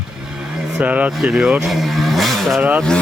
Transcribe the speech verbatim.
Serhat geliyor. Serhat